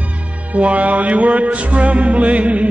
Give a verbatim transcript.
while you were trembling